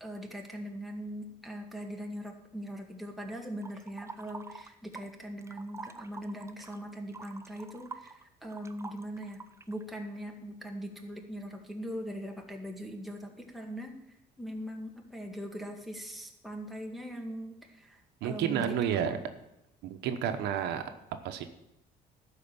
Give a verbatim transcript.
Eee, dikaitkan dengan, eee, kehadiran Nyi Roro Nyi Roro Kidul. Padahal sebenarnya kalau dikaitkan dengan keamanan dan keselamatan di pantai itu, mmm, gimana ya, bukannya bukan diculik Nyi Roro Kidul gara-gara pakai baju ijo, tapi karena memang, apa ya, geografis pantainya yang, eee, Mungkin anu menjadi ya, mungkin karena apa sih?